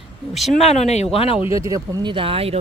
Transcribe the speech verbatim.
십만 원에 요거 하나 올려드려 봅니다.